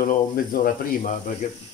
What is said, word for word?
Mezz'ora prima perché